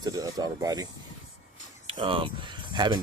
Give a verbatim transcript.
to the daughter body. Um, having